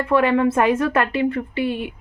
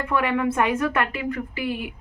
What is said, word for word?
four MM size thirteen fifty